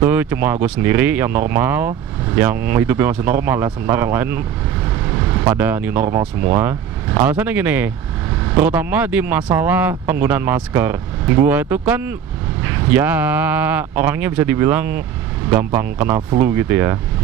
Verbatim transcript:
itu cuma gue sendiri yang normal, yang hidupnya masih normal ya, sementara lain pada new normal semua. Alasannya gini, terutama di masalah penggunaan masker. Gue itu kan ya orangnya bisa dibilang gampang kena flu gitu ya.